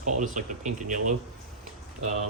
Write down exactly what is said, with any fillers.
called. It's like the pink and yellow. Um,